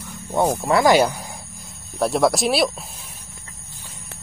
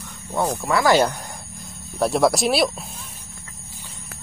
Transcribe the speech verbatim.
Wow, kemana ya? Kita coba kesini yuk.